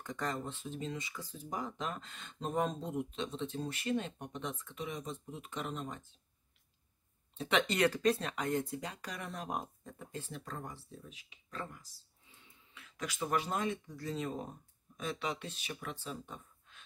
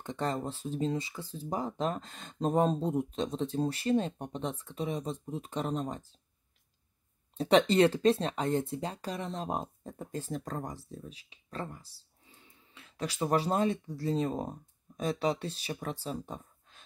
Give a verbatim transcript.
какая у вас судьбинушка судьба, да, но вам будут вот эти мужчины попадаться, которые вас будут короновать. Это, и эта песня «А я тебя короновал». Это песня про вас, девочки, про вас. Так что важна ли ты для него? Это тысяча процентов.